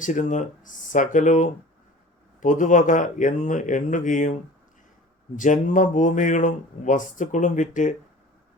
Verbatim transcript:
ിരുന്ന് സകലവും പൊതുവക എന്ന് എണ്ണുകയും ജന്മഭൂമികളും വസ്തുക്കളും വിറ്റ്